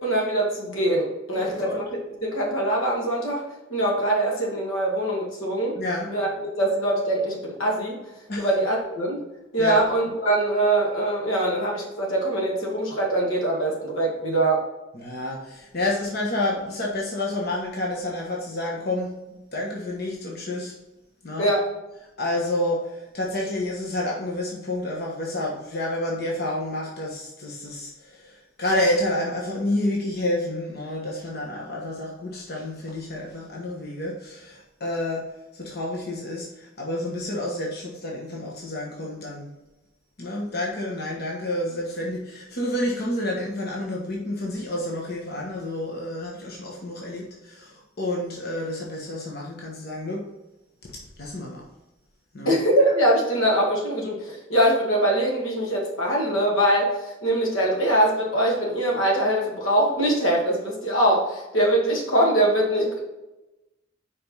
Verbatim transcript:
Und dann wieder zu gehen. Und dann habe ich gesagt: „Mach jetzt hier kein Palaver am Sonntag.“ Bin ja auch grade erst hier in die neue Wohnung gezogen. Ja. Ja, nicht, dass die Leute denken, ich bin Assi, nur weil die Assi sind. Ja. Ja, und dann, äh, äh ja, dann habe ich gesagt: „Ja komm, wenn ihr jetzt hier rumschreit, dann geht am besten direkt wieder.“ Ja. Ja, es ist manchmal ist das Beste, was man machen kann, ist dann einfach zu sagen: „Komm, danke für nichts und tschüss“, ne? Ja. Also, tatsächlich ist es halt ab 'nem gewissen Punkt einfach besser, ja, wenn man die Erfahrung macht, dass dass das grade Eltern einem einfach nie wirklich helfen, ne, dass man dann auch einfach sagt: „Gut, dann finde ich halt einfach andere Wege.“ Äh, so traurig wie es ist, aber so 'n bisschen aus Selbstschutz dann irgendwann auch zu sagen: „Komm, dann, ne, danke, nein, danke.“ Selbst wenn die für gewöhnlich kommen sie dann irgendwann an oder bieten von sich aus dann noch Hilfe an. Also, äh, habe ich auch schon oft genug erlebt. Und, äh, das ist das Beste, was du machen kannst, zu sagen: „Nö, lassen wir mal.“ Ne? Ja, habe ich denen dann auch geschrieben geschrieben: „Ja, ich würde mir überlegen, wie ich mich jetzt behandle, weil nämlich der Andreas wird euch, wenn ihr im Alter Hilfe braucht, nicht helfen, das wisst ihr auch. Der wird nicht kommen, der wird nicht